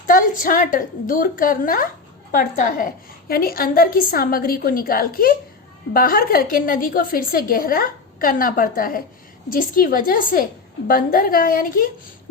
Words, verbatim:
तलछाट दूर करना पड़ता है, यानी अंदर की सामग्री को निकाल के बाहर करके नदी को फिर से गहरा करना पड़ता है, जिसकी वजह से बंदरगाह यानी कि